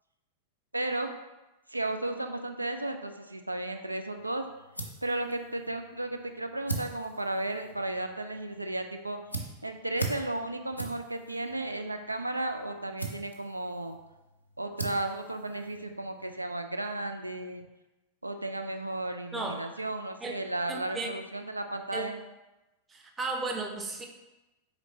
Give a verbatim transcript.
Pero si a vos te gustan bastante eso, entonces sí está bien entre esos dos. Pero lo que te, tengo, lo que te quiero preguntar como para ver, para ayudarte a elegir sería tipo, ¿el trece lo único mejor que tiene es la cámara o también tiene como otra, otros beneficios como que sea más grande o tenga mejor No, iluminación, no sé, el, que la, la también, resolución de la el- pantalla? ah, bueno, sí.